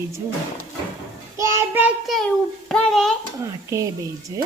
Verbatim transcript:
cabbage ഉപ്പരെ ആ cabbage